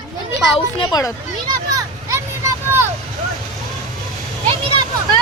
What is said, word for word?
पाऊस नाही पडत.